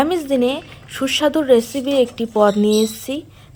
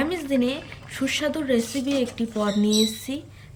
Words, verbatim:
নিরামিষ দিনে সুস্বাদু রেসিপি একটি পদ নিয়ে এসেছি।